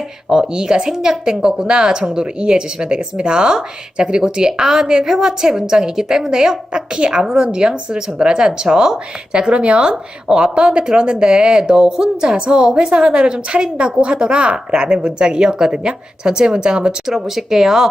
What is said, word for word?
어, 이가 생략된 거구나 정도로 이해해 주시면 되겠습니다. 자, 그리고 뒤에 아는 회화체 문장이기 때문에요. 딱히 아무런 뉘앙스를 전달하지 않죠. 자, 그러면 어, 아빠한테 들었는데 너 혼자서 회사 하나를 좀 차린다고 하더라 라는 문장이었거든요. 전체 문장 한번 쭉 들어보실게요.